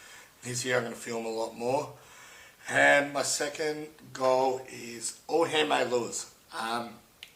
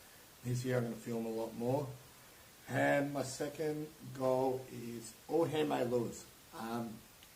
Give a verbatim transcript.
This year I'm going to film a lot more. And my second goal is all handmade lures. Um,